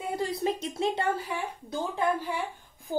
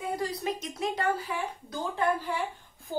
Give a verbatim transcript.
तो इसमें कितने टर्म है? दो टर्म है।